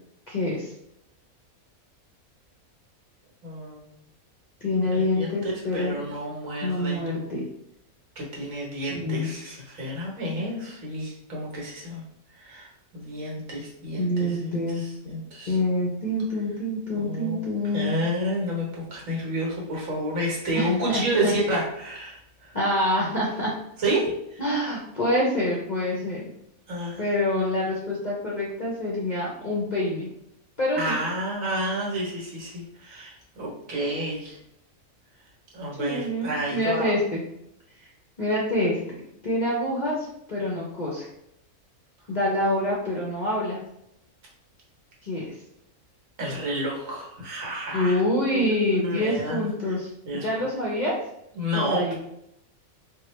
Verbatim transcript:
¿Qué es? Mm, Tiene tiene dientes, dientes, pero pero no no muerde. muerde. Que tiene dientes. Mm, Espérame, sí, como que sí se me... Dientes, dientes, dientes, dientes. dientes. Eh, tin, tin, tin, tin, tin, Mm, tin. ah, no me pongas nervioso, por favor. Este, un cuchillo de siembra. Ah, ¿Sí? puede ser, puede ser. Ah, Pero la respuesta correcta sería un peine. Pero sí, ah, ah, sí, sí, sí, sí. Ok. A ver, sí, ahí te mírate va. este. Mírate este. Tiene agujas, pero no cose. Da la hora, pero no habla. ¿Qué es? El reloj. Jaja. Uy, diez Mira, puntos. diez ¿Ya lo puntos. sabías? Por No, ahí.